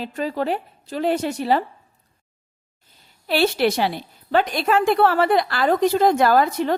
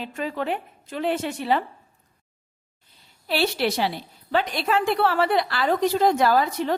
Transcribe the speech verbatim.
মেট্রোয় করে চলে এসেছিলাম এই স্টেশনে। বাট এখান থেকেও আমাদের আরও কিছুটা যাওয়ার ছিল,